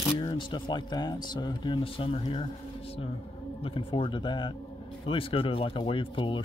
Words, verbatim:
here and stuff like that, so during the summer here. So looking forward to that. At least go to like a wave pool or